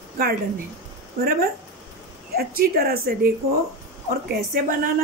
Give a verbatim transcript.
Garden है। बराबर, अच्छी तरह से देखो और कैसे बनाना